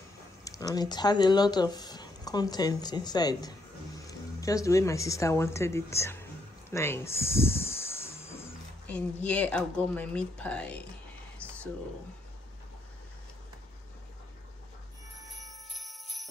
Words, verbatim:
and it has a lot of content inside, just the way my sister wanted it. Nice. And here I've got my meat pie. So